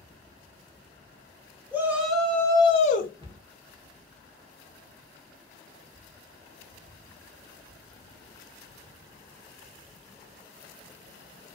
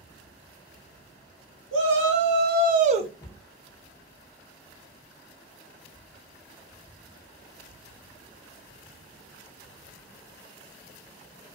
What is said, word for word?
Woo!